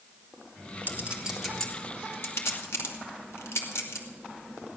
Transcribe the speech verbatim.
(no speech)